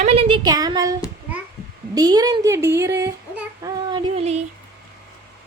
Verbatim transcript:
camel എന്തിയ camel deer എന്തിയ deer ആ അടിപൊളി